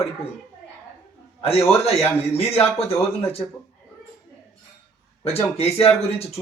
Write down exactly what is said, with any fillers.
పడిపోయింది. అది ఎవరిదయ్యా? మీది కాకపోతే ఎవరిదిన్నా చెప్పు. కొంచెం కేసీఆర్ గురించి